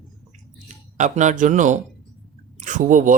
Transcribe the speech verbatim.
আপনার জন্য শুভ